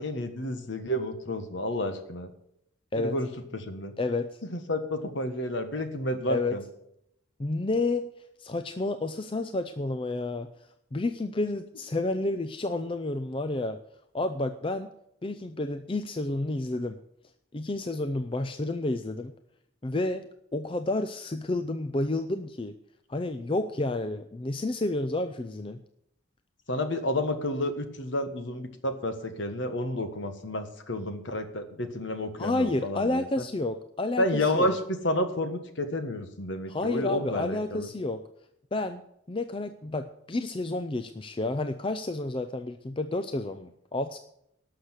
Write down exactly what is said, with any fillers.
En iyi dizisi Game of Thrones mu Allah aşkına? Beni Evet. konuşturtma şimdi. Evet. Saçma sapan şeyler. Breaking Bad var ya. Evet. Ne? Saçma. Asıl sen saçmalama ya. Breaking Bad'i sevenleri de hiç anlamıyorum var ya. Abi bak ben Breaking Bad'in ilk sezonunu izledim. İkinci sezonunun başlarını da izledim. Ve o kadar sıkıldım, bayıldım ki. Hani yok yani. Nesini seviyorsunuz abi şu dizinin? Sana bir adam akıllı üç yüzden uzun bir kitap versek eline onu da okumazsın. Ben sıkıldım karakter betimleme okuyamıyorum Hayır, falan alakası derse. yok. Sen Alakası yavaş bir yok. sanat formu tüketemiyorsun demek ki. Hayır Buyur abi, onunla alakalı. alakası yok. Ben ne karakter... Bak bir sezon geçmiş ya. Hani kaç sezon zaten Breaking Bad? Dört sezon mu? Altı.